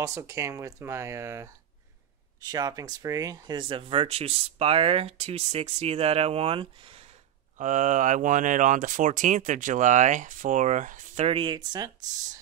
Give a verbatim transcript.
Also came with my uh, shopping spree. This is a Virtue Spire two sixty that I won. Uh, I won it on the fourteenth of July for thirty-eight cents.